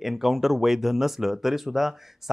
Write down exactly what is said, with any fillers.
encounter वैध नसलं तरी सुद्धा